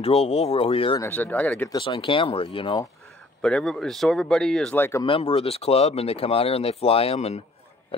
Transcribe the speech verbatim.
Drove over here and I said, I got to get this on camera, you know. But everybody, so everybody is like a member of this club, and they come out here and they fly them, and